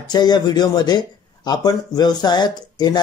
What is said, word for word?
आजच्या या व्हिडिओमध्ये आपण व्यवसायात येणार